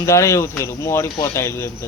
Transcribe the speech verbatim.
દાડે એવું થયેલું મોડી પોતાયેલું એમ